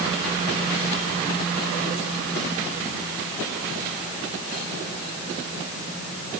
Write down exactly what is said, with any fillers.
(no speech)